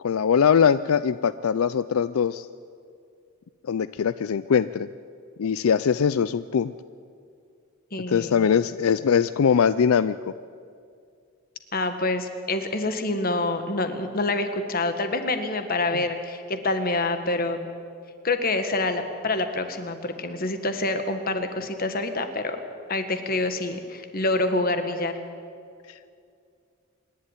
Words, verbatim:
con la bola blanca impactar las otras dos donde quiera que se encuentren. Y si haces eso es un punto. Entonces también es, es, es como más dinámico. Ah, pues es, esa sí no, no, no la había escuchado. Tal vez me anime para ver qué tal me va, pero creo que será la- para la próxima porque necesito hacer un par de cositas ahorita, pero ahí te escribo si logro jugar billar.